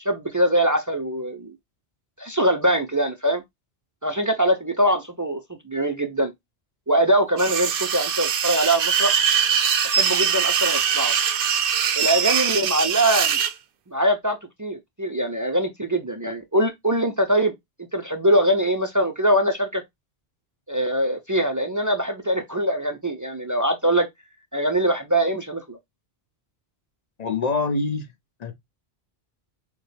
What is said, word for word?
شاب كده زي العسل وتحسه غلبان كده يعني فاهم. عشان كده اتعلقت بيه. طبعا صوته صوت جميل جدا واداؤه كمان غير صوته، يعني انت بتتفرج عليه على المسرح بحبه جدا اكتر ما تسمعه. الاغاني اللي معلقه معايا بتاعته كتير كتير يعني اغاني كتير جدا يعني. قول قول لي انت طيب انت بتحب له اغاني ايه مثلا وكده وانا اشاركك فيها، لان انا بحب تقريبا كل اغانيه يعني. لو قعدت اقول لك اغاني اللي بحبها ايه مش هنخلص. والله